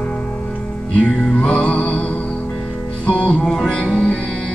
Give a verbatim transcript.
You are forever.